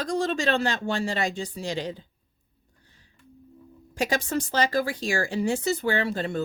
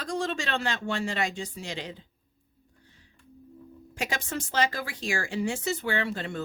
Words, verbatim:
a little bit on that one that I just knitted. Pick up some slack over here, and this is where I'm going to move